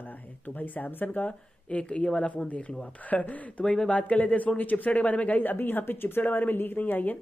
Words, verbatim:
वाला है। तो भाई सैमसंग का एक ये वाला फ़ोन देख लो आप। तो भाई मैं बात कर लेते हैं इस फोन की चिपसेट के बारे में। गाइस अभी यहाँ पे चिपसेट के बारे में लीक नहीं आई है,